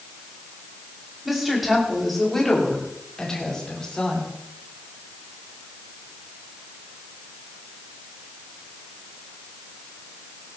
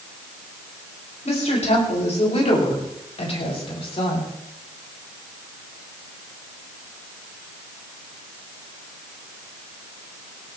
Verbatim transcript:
Mister Temple is a widower and has no son.